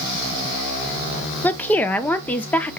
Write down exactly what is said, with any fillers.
Look here, I want these back.